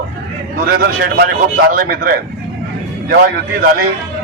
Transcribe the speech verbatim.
दुर्योधन शेठ माझे खूप चांगले मित्र आहेत. जेव्हा युती झाली